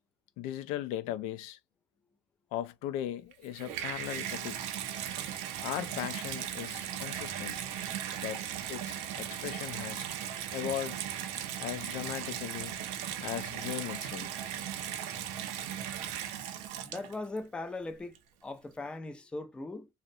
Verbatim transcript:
digital database of today is a parallel epic. Our passion is consistent, but its expression has evolved as dramatically as game itself. That was a parallel epic of the pan is so true.